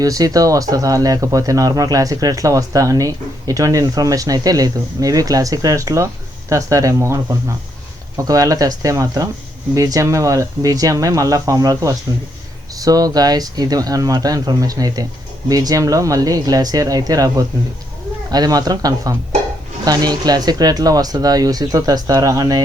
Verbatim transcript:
యూసీతో వస్తుందా లేకపోతే normal classic రేట్స్లో వస్తా అని ఎటువంటి ఇన్ఫర్మేషన్ అయితే లేదు. మేబీ క్లాసిక్ రేట్స్లో తెస్తారేమో అనుకుంటున్నాం. ఒకవేళ తెస్తే మాత్రం బీజిఎంఐ వాళ్ళ బీజిఎంఐ మళ్ళీ ఫామ్లోకి వస్తుంది. సో గాయస్ ఇది అన్నమాట ఇన్ఫర్మేషన్. అయితే బీజిఎంలో మళ్ళీ గ్లాసియర్ అయితే రాబోతుంది, అది మాత్రం కన్ఫామ్. కానీ క్లాసిక్ రేట్లో వస్తుందా యూసీతో తెస్తారా అనే